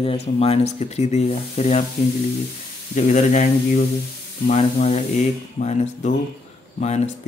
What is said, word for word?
इसमें माइनस के थ्री देगा। फिर यहाँ खींच लीजिए, जब इधर जाएंगे जीरो पे तो माइनस में आ जाएगा एक, माइनस दो, माइनस